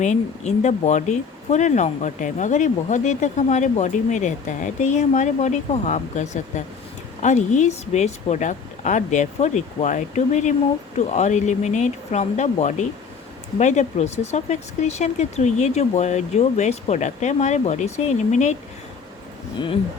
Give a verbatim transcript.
In the body for a longer time. अगर ये बहुत देर तक हमारे बॉडी में रहता है तो ये हमारे बॉडी को हार्म कर सकता है। और these waste products are therefore required to be removed to or eliminate from the body by the process of excretion के थ्रू। ये जो जो वेस्ट प्रोडक्ट है हमारे बॉडी से एलिमिनेट